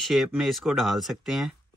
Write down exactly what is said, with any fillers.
Shape में इसको डाल सकते हैं।